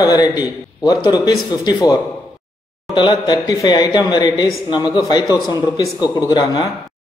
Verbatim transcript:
variety worth rupees fifty-four. Total thirty-five item varieties நமக்கு five thousand rupees க்கு கொடுக்கறாங்க.